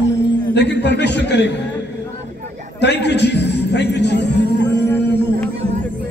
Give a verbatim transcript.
लेकिन परमेश्वर करेगा। Thank you Jesus, thank you Jesus.